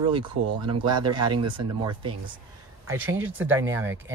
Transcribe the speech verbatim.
really cool, and I'm glad they're adding this into more things. I changed it to dynamic,